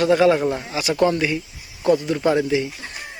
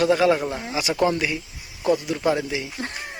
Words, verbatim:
কালা কালা আচ্ছা কম দেখি কত দূর পারেন দেখি